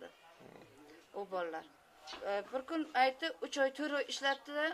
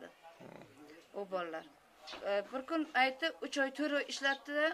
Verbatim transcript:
O ballar. Bir gün aytdi, uch oy to'rt oy ishlatdi.